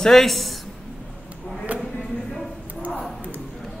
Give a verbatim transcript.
Seis.